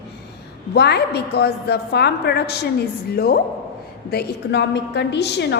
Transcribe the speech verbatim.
Why? Because the farm production is low, the economic condition